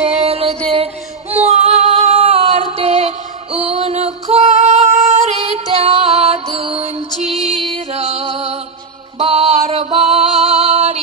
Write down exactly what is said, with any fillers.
de moarte în care te adânciră barbarii.